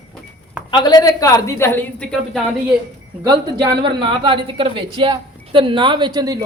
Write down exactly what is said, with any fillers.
ਅਗਲੇ ਦੇ ਘਰ ਦੀ ਦਹਲੀਜ਼ ਤੱਕ ਪਹੁੰਚਾ ਦਈਏ। ਗਲਤ ਜਾਨਵਰ ਨਾ ਤਾਂ ਅਜੇ ਤੱਕ ਵੇਚਿਆ ਤੇ ਨਾ ਵੇਚਣ ਦੀ